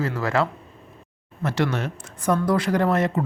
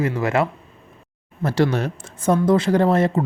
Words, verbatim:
എന്ന് വരാം. മറ്റൊന്ന്, സന്തോഷകരമായ